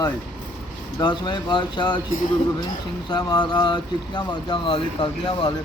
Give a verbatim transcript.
ਦਸਵੇਂ ਪਾਤਸ਼ਾਹ ਸ੍ਰੀ ਗੁਰੂ ਗੋਬਿੰਦ ਸਿੰਘ ਸਾਹਿਬ ਮਹਾਰਾਜ ਚਿੱਠੀਆਂ ਵਾਜਾਂ ਵਾਲੇ ਕਰਦਿਆਂ ਵਾਲੇ